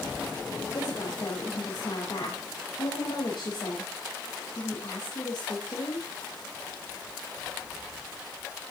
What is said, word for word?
Isabel felt that he saw her back. In a moment she said, "Did he ask you to speak to me?"